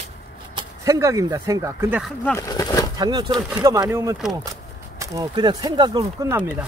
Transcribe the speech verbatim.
생각입니다. 생각. 근데 항상 작년처럼 비가 많이 오면 또 어, 그냥 생각으로 끝납니다.